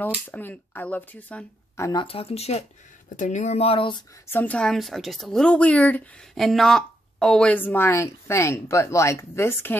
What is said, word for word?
I mean, I love Tucson. I'm not talking shit. But their newer models sometimes are just a little weird and not always my thing. But, like, this came